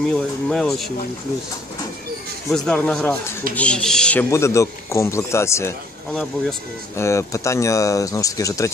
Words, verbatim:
Мелочі і плюс бездарна гра футболістів. Ще буде докомплектація? Вона обов'язково. Питання, знову ж таки, вже третє.